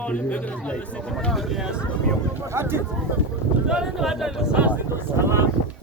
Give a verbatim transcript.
Hadi.